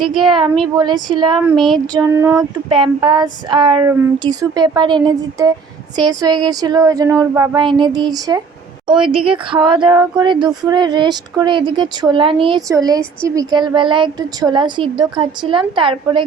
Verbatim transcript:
এদিকে আমি বলেছিলাম মেয়ের জন্য একটু প্যাম্পাস আর টিস্যু পেপার এনে দিতে, শেষ হয়ে গেছিলো, ওই জন্য ওর বাবা এনে দিয়েছে। ওইদিকে খাওয়া দাওয়া করে দুপুরে রেস্ট করে এদিকে ছোলা নিয়ে চলে এসেছি। বিকেলবেলায় একটু ছোলা সিদ্ধ খাচ্ছিলাম, তারপরে